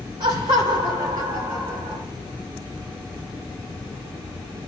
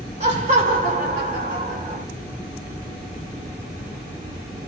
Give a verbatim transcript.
(no speech)